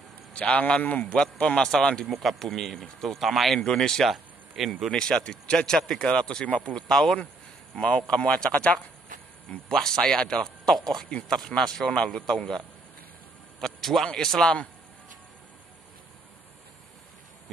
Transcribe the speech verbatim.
Jangan membuat permasalahan di muka bumi ini, terutama Indonesia. Indonesia dijajah tiga ratus lima puluh tahun, mau kamu acak-acak? Mbah saya adalah tokoh internasional, lu tahu nggak? Pejuang Islam.